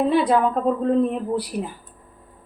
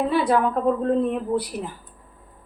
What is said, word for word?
না জামা কাপড়গুলো নিয়ে বসি না।